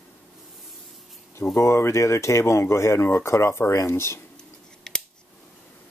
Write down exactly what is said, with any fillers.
So we'll go over the other table and we'll go ahead and we'll cut off our ends.